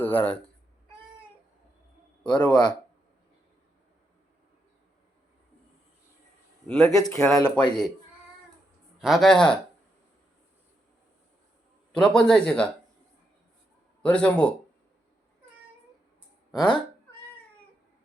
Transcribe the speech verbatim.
घरात. अरे वा, लगेच खेळायला पाहिजे. हा काय, हा तुला पण जायचे का? बरं शंभू, हा